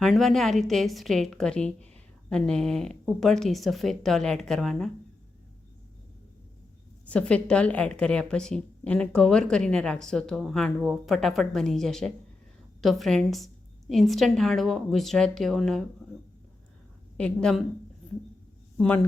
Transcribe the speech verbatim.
હાંડવાને આ રીતે સ્પ્રેડ કરી અને ઉપરથી સફેદ તલ એડ કરવાના. સફેદ તલ એડ કર્યા પછી એને કવર કરીને રાખશો તો હાંડવો ફટાફટ બની જશે. તો ફ્રેન્ડ્સ, ઇન્સ્ટન્ટ હાંડવો ગુજરાતીઓને એકદમ મન